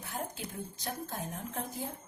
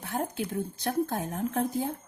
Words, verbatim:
भारत के विरुद्ध जंग का ऐलान कर दिया।